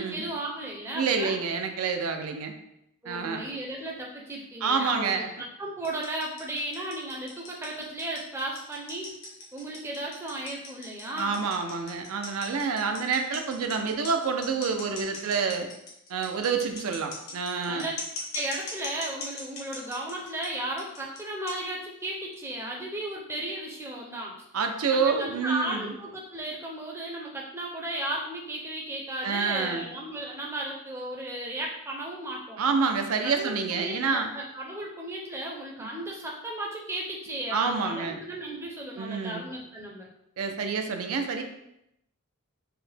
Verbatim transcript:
ம். உங்களுக்கு எதுவும் ஆகலைல்ல இல்ல, அப்ப? இல்லைங்க. எனக்கெல்லாம் எதுவும் ஆகலைங்க. ஆ. ஒரு வழியில தப்பிச்சிருக்கீங்க. ஆமாங்க. அவங்க சத்தம் போடல அப்படின்னா, நீங்க அந்த தூக்க கலக்கத்திலேயே அத கிராஸ் பண்ணி, உங்களுக்கு ஏதாச்சும் ஆயிருக்கும் இல்லையா? ஆமா, ஆமாங்க. அதனால அந்த நேரத்தில கொஞ்சம் நான் மெதுவா போனது ஒரு ஒரு விதத்தில அ உதவுச்சுன்னு சொல்லலாம். ஆ. அந்த இடத்துல உங்களுக்கு உங்களோட கவனத்துல யாரோ கத்துன மாதிரியாச்சும் கேட்டுச்சே! அதுவே ஒரு பெரிய விஷயம் தான். அச்சோ! அந்த நல்ல ம். ஆழ்ந்த தூக்கத்துல இருக்கும்போது, நம்ம கத்துனா கூட யாருக்குமே கேட்கவே கேட்காது. ஆ. நம்ம நம்ம அதுக்கு ஒரு ரியாக்ட் பண்ணவும் மாட்டோம். ஆமாங்க. சரியா கடவுள் சொன்னீங்க. ஏன்னா புண்ணியத்துல அ கடவுள் புண்ணியத்துல உங்களுக்கு அந்த சத்தமாச்சும் கேட்டுச்சே! அந்த ஆமாங்க. கடவுளுக்கு தான் நன்றி சொல்லணும் அந்த ம். தருணத்துல நம்ப. அ சரியா சொன்னீங்க. சரி